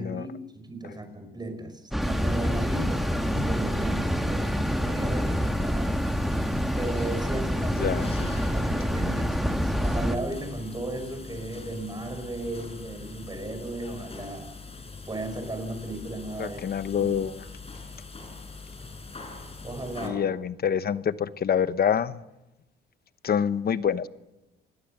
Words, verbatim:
Pero cajas completas. Ojalá ahorita con todo eso que es del Marvel, del superhéroe, ojalá puedan sacar una película nueva. Saquenarlo. Ojalá. Y algo interesante porque la verdad son muy buenas.